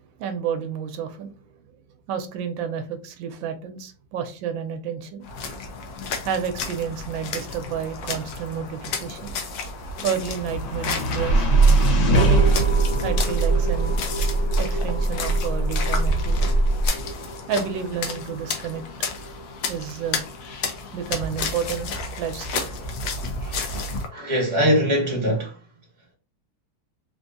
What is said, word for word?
and body moves often. How screen time affects sleep patterns, posture, and attention. Have experienced night disturbed by constant notification. Early night meditations. I feel like an extension of uh, daytime activity. I believe learning to disconnect is uh, become an important life skill. Yes, I relate to that.